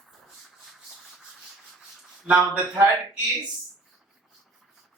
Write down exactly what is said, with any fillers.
Now the third case,